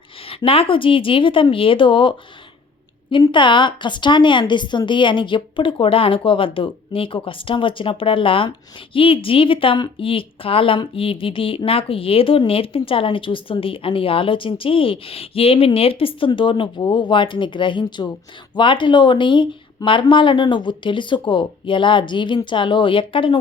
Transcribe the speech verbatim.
నాకు ఈ జీవితం ఏదో ఇంత కష్టాన్ని అందిస్తుంది అని ఎప్పుడు కూడా అనుకోవద్దు. నీకు కష్టం వచ్చినప్పుడల్లా ఈ జీవితం, ఈ కాలం, ఈ విధి నాకు ఏదో నేర్పించాలని చూస్తుంది అని ఆలోచించి ఏమి నేర్పిస్తుందో నువ్వు వాటిని గ్రహించు. వాటిలోని మర్మాలను నువ్వు తెలుసుకో. ఎలా జీవించాలో, ఎక్కడ